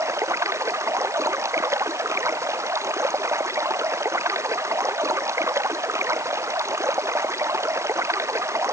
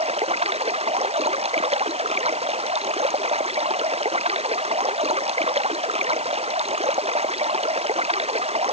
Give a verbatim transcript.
(no speech)